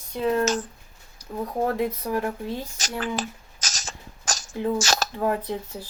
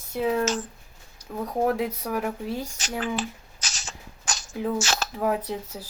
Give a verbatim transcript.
виходить сорок вісім плюс двадцять, це